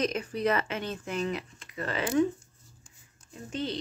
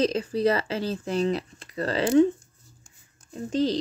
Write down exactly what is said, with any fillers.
if we got anything good in these.